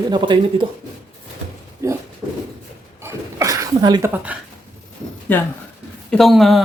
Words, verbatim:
Napakainit dito. Yan. Ah, nakaligtapat. Yan. Itong uh,